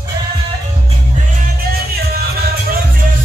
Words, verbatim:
(no speech)